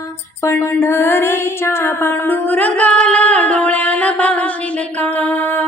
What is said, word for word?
पंढरीच्या पांडुरंगाला डोळ्याला पाहशील का?